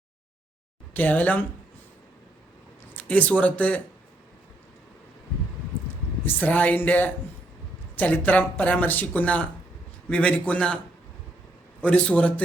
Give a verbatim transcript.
കേവലം ഈ സൂറത്ത് ഇസ്രായേലിൻ്റെ ചരിത്രം പരാമർശിക്കുന്ന വിവരിക്കുന്ന ഒരു സൂറത്ത്